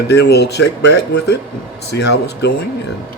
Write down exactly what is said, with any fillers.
And then we'll check back with it and see how it's going. And